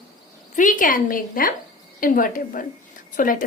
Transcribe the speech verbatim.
we can make them invertible. So let us